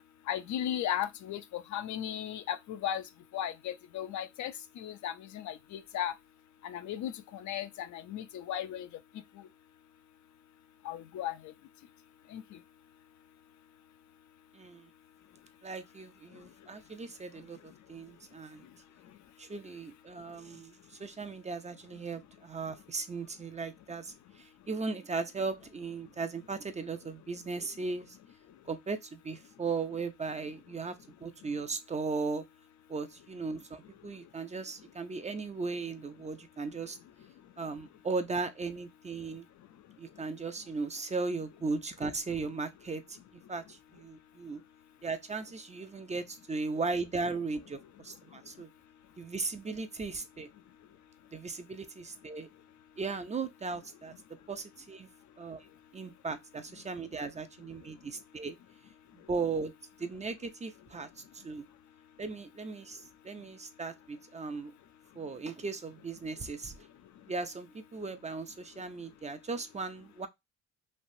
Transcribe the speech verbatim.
Ideally, I have to wait for how many approvals before I get it. But with my tech skills, I'm using my data and I'm able to connect and I meet a wide range of people, I will go ahead with it. Thank you. Mm. Like you've you've actually said a lot of things, and truly, um, social media has actually helped our vicinity. Like that's even it has helped in it has impacted a lot of businesses compared to before, whereby you have to go to your store. But you know, some people you can just you can be anywhere in the world. You can just um order anything. You can just you know sell your goods. You can sell your market. In fact, you you there are chances you even get to a wider range of customers. So the visibility is there. The visibility is there. Yeah, no doubt that the positive um, impact that social media has actually made is there, but the negative part too. Let me let me s- let me start with um for in case of businesses, there are some people whereby on social media just one one